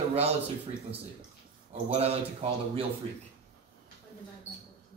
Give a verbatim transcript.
the relative frequency, or what I like to call the real freak.